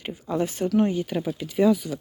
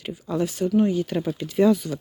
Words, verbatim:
але все одно її треба підв'язувати.